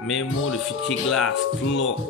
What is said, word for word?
Memory, Fit Glass, Flow.